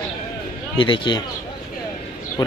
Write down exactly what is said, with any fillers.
ये देखिए